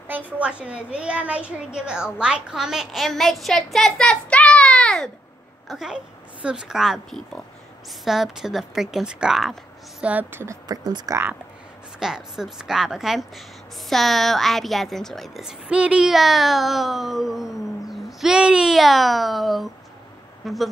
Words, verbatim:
Thanks for watching this video. Make sure to give it a like, comment, and make sure to subscribe. Okay? Subscribe, people. Sub to the freaking scribe. Sub to the freaking scribe. Sub, subscribe, okay? So, I hope you guys enjoyed this video. Video.